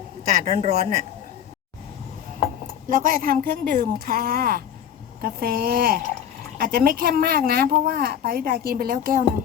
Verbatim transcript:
อากาศร้อนๆน่ะเราก็จะทำเครื่องดื่มค่ะกาแฟอาจจะไม่เข้มมากนะเพราะว่าปาริดากินไปแล้วแก้วนึง